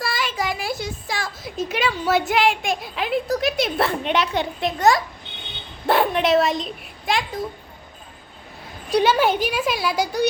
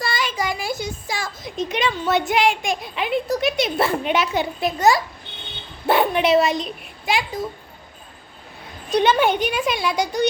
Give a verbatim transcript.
आहे गणेश उत्सव, इकडे मजा येते. आणि तू किती भांगडा करते ग भांगडेवाली. जा तू, तुला माहिती नसेल ना तर तू